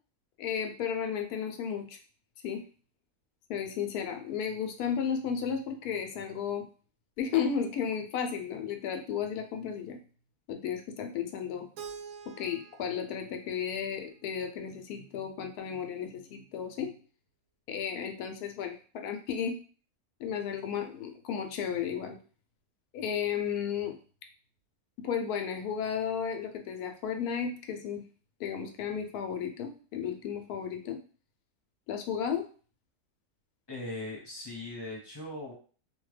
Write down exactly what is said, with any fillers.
eh, pero realmente no sé mucho, ¿sí? Soy sincera. Me gustan pues las consolas porque es algo, digamos que muy fácil, ¿no? Literal, tú vas y la compras y ya. No tienes que estar pensando, ok, ¿cuál es la tarjeta que video, de video que necesito? ¿Cuánta memoria necesito? ¿Sí? Eh, entonces, bueno, para mí me hace algo ma- como chévere igual. Em, pues bueno, he jugado eh, lo que te decía Fortnite, que es, mm, digamos que era mi favorito, el último favorito. ¿Lo has jugado? Eh, sí, de hecho.